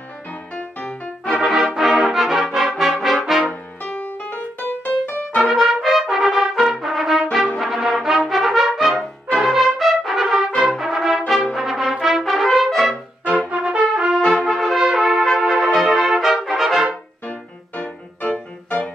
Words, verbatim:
(no speech)